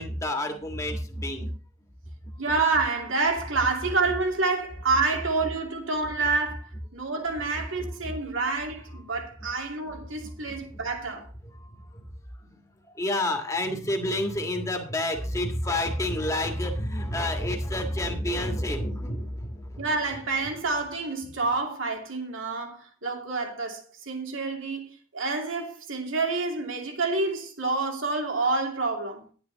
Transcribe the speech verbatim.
the arguments being. Yeah, and that's classic arguments like I told you to turn left. No, the map is saying right, but I know this place better. Yeah, and siblings in the back seat fighting like uh, it's a championship. Yeah, like parents shouting, stop fighting now. Look at the sincerity, as if sincerity is magically slow solve all problem.